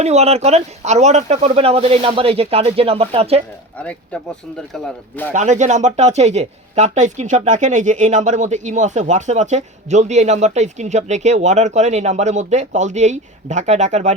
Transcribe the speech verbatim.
Order করেন আর অর্ডারটা করবেন আমাদের এই নাম্বারে, এই যে কার্ডের যে নাম্বারটা আছে, আরেকটা পছন্দের কালার ব্ল্যাক, কার্ডের যে নাম্বারটা আছে এই যে কার্ডটা স্ক্রিনশট রাখেন, এই যে এই নাম্বারের মধ্যে ইমো আছে, হোয়াটসঅ্যাপ আছে, জলদি এই নাম্বারটা স্ক্রিনশট রেখে অর্ডার করেন। এই নাম্বারের মধ্যে কল দিয়েই ঢাকায় ঢাকার বাইরে